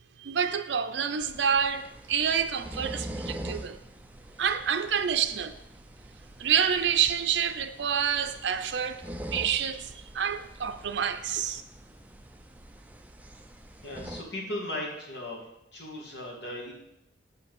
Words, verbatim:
But the problem is that A I comfort is predictable and unconditional. Real relationship requires effort, patience, and compromise. Yeah, so people might uh, choose uh, the